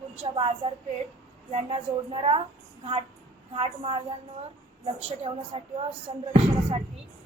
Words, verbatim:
नागपूरच्या बाजारपेठ यांना जोडणारा घाट घाट मार्गांवर लक्ष ठेवण्यासाठी व संरक्षणासाठी